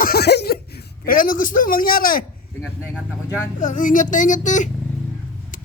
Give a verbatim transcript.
Eh, ano gusto mangyari? Ingat na ingat ako dyan. Ingat na ingat eh.